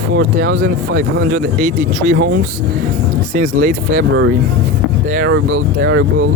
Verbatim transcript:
four thousand five hundred eighty-three homes since late February. Terrible, terrible